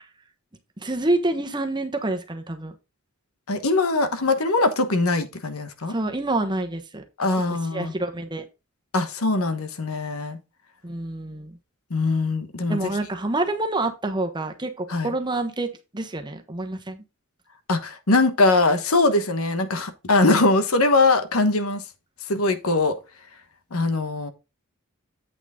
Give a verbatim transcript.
続いてに、さんねんとかですかね、多分。あ、今ハマってるものは特にないって感じなんですか？そう、今はないです。結構視野あ広めで。あ、あ、そうなんですね。うん。うん、ででもなんかもぜひ、ハマるものあった方が結構はい。心の安定ですよね。思いません？あ、なんか、そうですね。なんか、はあの、それは感じます。すごいこう、あの、